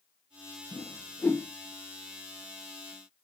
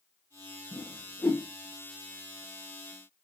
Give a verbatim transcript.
(no speech)